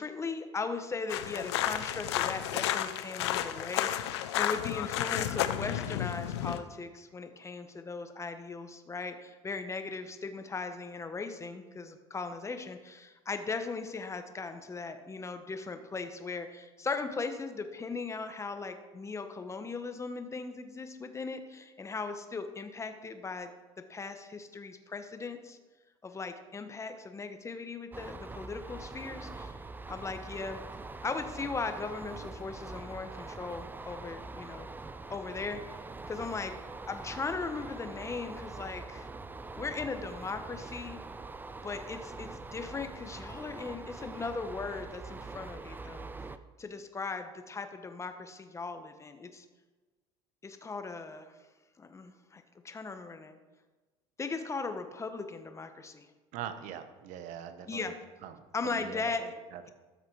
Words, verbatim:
Separately, I would say that, yeah, the construct of that definitely came either way. And with the influence of westernized politics when it came to those ideals, right? Very negative, stigmatizing, and erasing because of colonization. I definitely see how it's gotten to that, you know, different place where certain places, depending on how like neo-colonialism and things exist within it and how it's still impacted by the past history's precedents of like impacts of negativity with the, the political spheres, I'm like, yeah, I would see why governmental forces are more in control over, you know, over there. Cause I'm like, I'm trying to remember the name because like we're in a democracy, but it's it's different because y'all are in it's another word that's in front of it though to describe the type of democracy y'all live in. It's it's called a um, I- I'm trying to remember the name. I think it's called a Republican democracy. Ah, yeah, yeah, yeah. I Yeah, definitely um I'm like familiar with that. that.